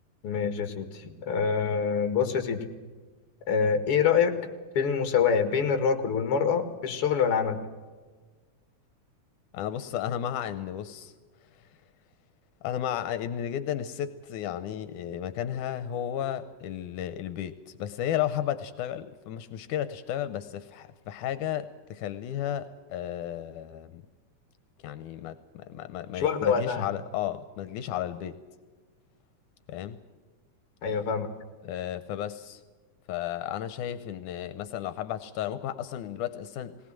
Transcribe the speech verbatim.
ماشي يا سيدي. أه بص يا سيدي. أه ايه رأيك في المساواة بين الرجل والمرأة في الشغل والعمل؟ انا بص انا مع ان بص انا مع ان جدا الست يعني مكانها هو ال- البيت، بس هي لو حابه تشتغل فمش مشكله تشتغل، بس في ح- في حاجه تخليها آه، يعني ما ما ما مش ما واخدة ما تجيش على وقتها. اه ما تجيش على البيت، فاهم؟ ايوه فاهمك. آه، فبس فانا شايف ان مثلا لو حابه هتشتغل ممكن اصلا دلوقتي اساسا